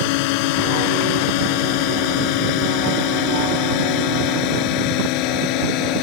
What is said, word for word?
(no speech)